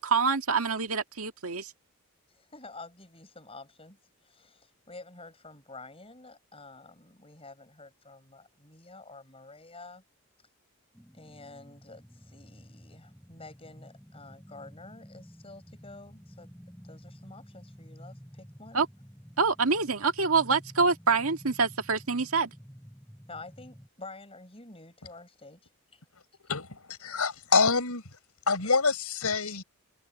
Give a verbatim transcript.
call on, so I'm going to leave it up to you, please. I'll give you some options. We haven't heard from Brian. Um, we haven't heard from Mia or Maria. And let's see, Megan uh, Gardner is still to go. So those are some options for you, love. Pick one. Oh, oh, amazing. Okay, well, let's go with Brian since that's the first name you said. Now, I think, Brian, are you new to our stage? Um, I want to say